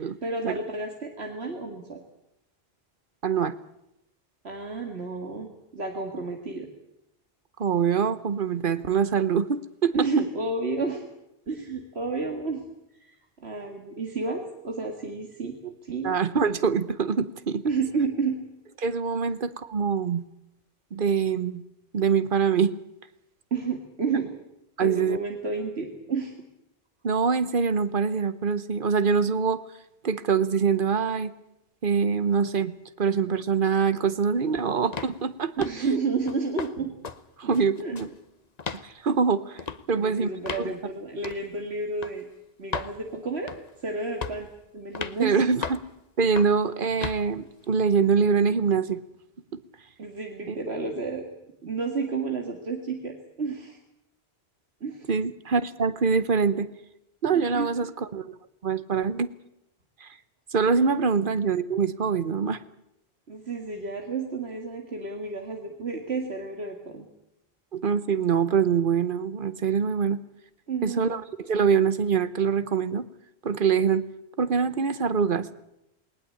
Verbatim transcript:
¿Pero o sea, lo pagaste anual o mensual? Anual. Ah, no. O sea, comprometido. Obvio, comprometida con la salud. Obvio. Obvio. Ay, ¿y si vas? O sea, sí, sí, sí. Claro, yo voy todos los días. Es que es un momento como de, de mí para mí. Así Es un se momento íntimo. No, en serio, no pareciera, pero sí. O sea, yo no subo TikToks diciendo, ay, eh, no sé, superación personal, cosas así, no. Obvio que no. No, pero pues sí me Superación gusta. personal. Leyendo el libro de migajas de pan. ¿Cómo era? Cero de pan en el gimnasio. Leyendo, eh, leyendo un libro en el gimnasio. Sí, literal, o sea, no soy como las otras chicas. Sí, hashtag sí diferente. No, yo no hago esas cosas, no, pues para qué. Solo si me preguntan, yo digo mis hobbies, normal. Sí, sí, ya el resto nadie sabe que leo migajas de pan. ¿Qué cerebro de pan? Ah, sí, no, pero es muy bueno, en serio es muy bueno. Eso lo, se lo vi a una señora que lo recomendó, porque le dijeron, ¿por qué no tienes arrugas?